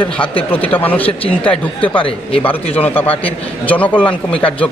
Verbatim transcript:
হাতে প্রতিটা মানুষের চিন্তায় ঢুকতে পারে এই ভারতীয় জনতা পার্টির জনকল্যাণকর্মী কার্যক্রম।